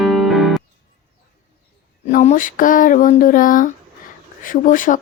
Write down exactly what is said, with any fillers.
নমস্কার বন্ধুরা, শুভ সকাল।